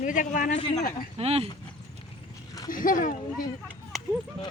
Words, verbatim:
నువ్వు బాగా